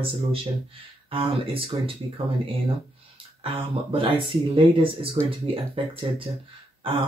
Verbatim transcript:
resolution um, is going to be coming in. Um, but I see ladies is going to be affected um,